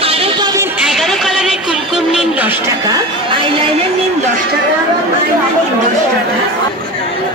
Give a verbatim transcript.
আরো পাবেন এগারো কালারের কুমকুম নিন দশ টাকা, আইলাইনার নিন দশ টাকা, আইলাইনার নিন দশ টাকা।